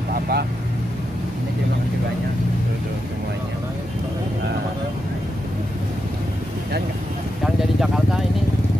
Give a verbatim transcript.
apa ini terima kasih banyak untuk semuanya. Uh, dan dan dari Jakarta ini